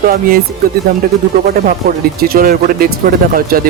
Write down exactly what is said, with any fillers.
তো আমি এই সিক্রেট থামটাকে দুটো পার্টে ভাগ করে দিচ্ছি। চলো এরপরে নেক্সট পার্টে দেখা হচ্ছে।